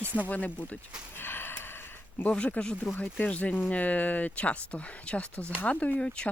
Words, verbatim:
якісь новини будуть. Бо вже, кажу, другий тиждень часто, часто згадую, часто